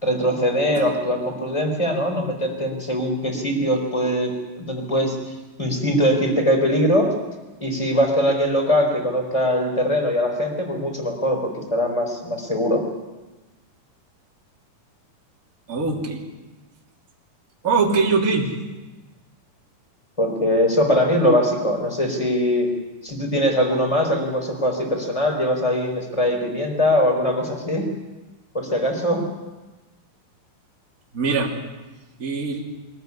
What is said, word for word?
retroceder o actuar con prudencia, ¿no? No meterte en según qué sitios puede, donde puedes tu instinto decirte que hay peligro, y si vas con alguien local que conozca el terreno y a la gente, pues mucho mejor, porque estará más, más seguro. Ok. Ok, ok. Porque eso para mí es lo básico. No sé si, si tú tienes alguno más, algún consejo así personal, llevas ahí un spray de pimienta o alguna cosa así, por si acaso. Mira, y